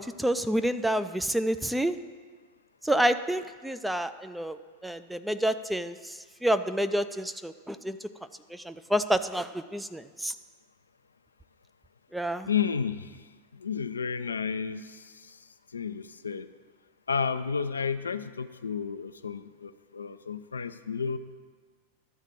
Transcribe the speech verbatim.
competitors within that vicinity. So I think these are, you know, uh, the major things, few of the major things to put into consideration before starting up a business. Yeah. Hmm. This is very nice thing you said. Uh, because I tried to talk to some uh, uh, some friends. You know,